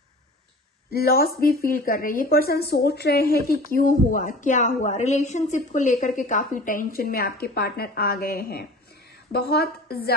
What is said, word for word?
Loss भी feel कर रहे हैं। ये पर्सन सोच रहे हैं कि क्यों हुआ, क्या हुआ। रिलेशनशिप को लेकर के काफी टेंशन में आपके पार्टनर आ गए हैं। बहुत